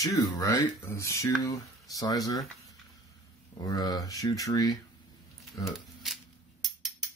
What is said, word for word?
shoe, right? A shoe sizer or a shoe tree. Uh,